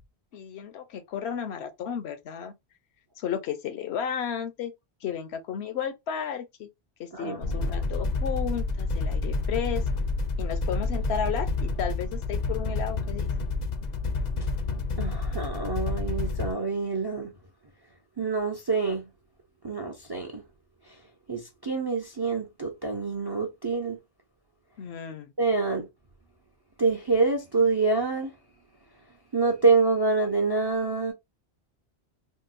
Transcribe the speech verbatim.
pidiendo que corra una maratón, ¿verdad? Solo que se levante, que venga conmigo al parque, que estiremos un rato juntas, el aire fresco, y nos podemos sentar a hablar y tal vez hasta ir por un helado, ¿qué dices? Ay, Isabela, no sé, no sé, es que me siento tan inútil. Mm. O sea, dejé de estudiar, no tengo ganas de nada.